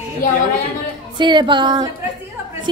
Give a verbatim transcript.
Y ahora ya no le... Sí, le pagaban...